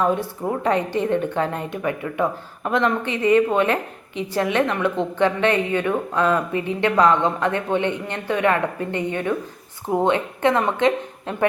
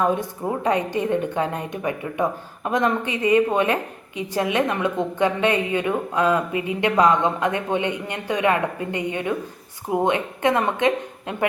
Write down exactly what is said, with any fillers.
ആ ഒരു screw tight ചെയ്തെടുക്കാനായിട്ട് പറ്റും കേട്ടോ. അപ്പോൾ നമുക്ക് ഇതേപോലെ കിച്ചണിൽ നമ്മൾ കുക്കറിൻ്റെ ഈ ഒരു പിടിൻ്റെ ഭാഗം, അതേപോലെ ഇങ്ങനത്തെ ഒരു അടപ്പിൻ്റെ ഈ ഒരു സ്ക്രൂ ഒക്കെ നമുക്ക്